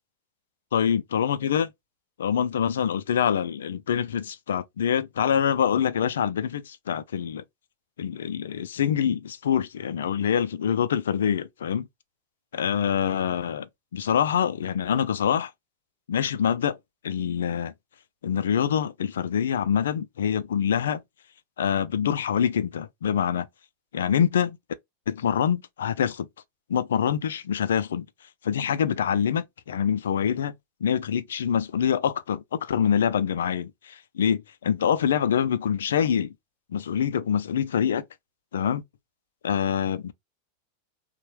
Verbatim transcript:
طيب طالما كده، طالما أنت مثلًا قُلت لي على ال الbenefits بتاعة ديّة، تعالَ أنا بقى أقول لك يا باشا على الbenefits بتاعة ال ال ال الsingle sport يعني أو اللي هي الف الرياضات الفردية فاهم؟ آآ بصراحة يعني أنا كصلاح ماشي بمبدأ ال إن الرياضة الفردية عامةً هي كلّها آآ بتدور حواليك أنت، بمعنى يعني أنت اتمرّنت هتاخد، ما اتمرّنتش مش هتاخد، فدي حاجة بتعلّمك يعني من فوايدها إن هي بتخلّيك تشيل مسؤولية أكتر، أكتر من اللعبة الجماعية، ليه؟ أنت آه في اللعبة الجماعية بتكون شايل مسؤوليتك ومسؤولية فريقك تمام؟ آآ